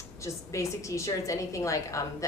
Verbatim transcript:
just basic t-shirts, anything like um, that